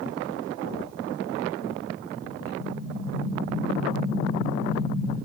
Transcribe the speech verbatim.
(no speech)